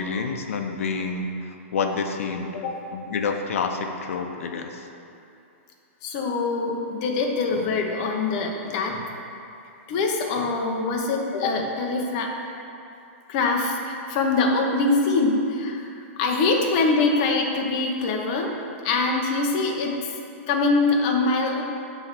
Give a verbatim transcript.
aliens not being what they seemed. Bit of classic trope, I guess. So, did it deliver on the that twist, or was it a telegraph from the opening scene? I hate when they try to be clever and you see it's coming a mile